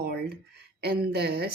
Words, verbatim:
called in this